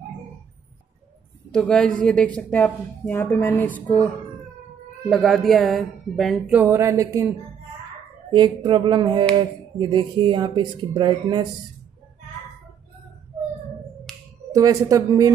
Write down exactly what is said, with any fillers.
तो गाइस ये देख सकते हैं आप, यहाँ पे मैंने इसको लगा दिया है। बेंड तो हो रहा है लेकिन एक प्रॉब्लम है, ये देखिए यहाँ पे इसकी ब्राइटनेस। तो वैसे तब भी